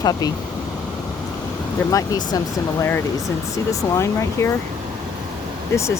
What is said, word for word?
puppy. There might be some similarities. And see this line right here? This is